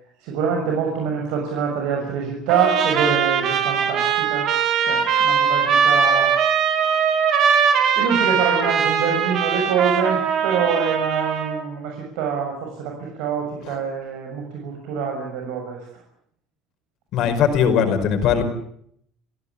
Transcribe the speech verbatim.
sicuramente molto meno inflazionata di altre città ed è, è fantastica, cioè una modalità inutile paragonare con Berlino le cose, però è una, una città forse la più caotica e multiculturale dell'Ovest. Ma infatti io guarda, te ne parlo